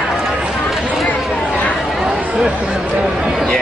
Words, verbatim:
Yeah.